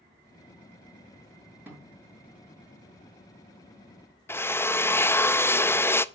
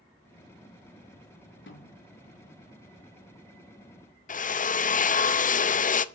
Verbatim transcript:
(no speech)